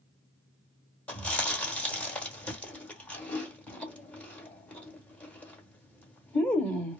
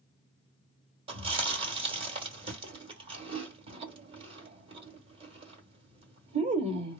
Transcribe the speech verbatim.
Hmm.